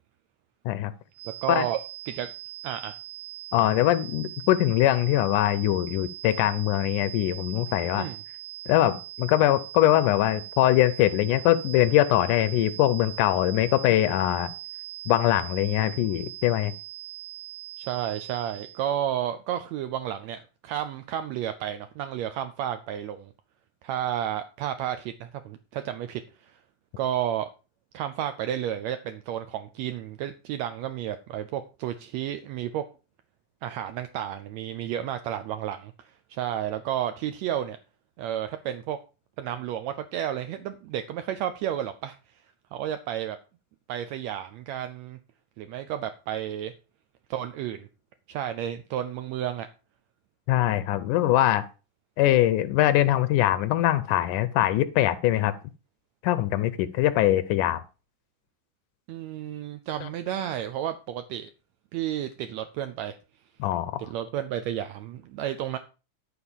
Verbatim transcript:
ใช่ครับแล้วก็ว่ากิจอ่าอ่าอ๋อแต่ว่าพูดถึงเรื่องที่แบบว่าอยู่อยู่ใจกลางเมืองอะไรเงี้ยพี่ผมสงสัยว่าอืมแล้วแบบมันก็แปลว่าก็แปลว่าแบบว่าพอเรียนเสร็จอะไรเงี้ยก็เดินเที่ยวต่อได้พี่พวกเมืองเก่าหรือไม่ก็ไปอ่าวังหลังอะไรเงี้ยพี่ใช่ไหมใช่ใช่ก็ก็คือวังหลังเนี่ยข้ามข้ามเรือไปเนาะนั่งเรือข้ามฟากไปลงท่าท่าพระอาทิตย์นะถ้าผมถ้าจำไม่ผิดก็ข้ามฟากไปได้เลยก็จะเป็นโซนของกินก็ที่ดังก็มีแบบไอ้พวกซูชิมีพวกอาหารต่างๆเนี่ยมีมีเยอะมากตลาดวังหลังใช่แล้วก็ที่เที่ยวเนี่ยเออถ้าเป็นพวกสนามหลวงวัดพระแก้วอะไรเงี้ยเด็กก็ไม่ค่อยชอบเที่ยวกันหรอกปะเขาก็จะไปแบบไปสยามกันหรือไม่ก็แบบไปโซนอื่น ใช่ในโซนเมืองเมืองอ่ะใช่ครับแล้วแบบว่าเออเวลาเดินทางไปสยามมันต้องนั่งสายสายยี่สิบแปดใช่ไหมครับถ้าผมจำไม่ผิดถ้าจะไปสยามอืมจำไม่ได้เพราะว่าปกติพี่ติดรถเพื่อนไปอ๋อติดรถเพื่อนไปสยามไอ้ตรงนั้น